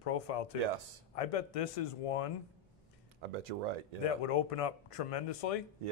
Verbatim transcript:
profile too. Yes. I bet this is one. I bet you're right. Yeah. That would open up tremendously. Yeah.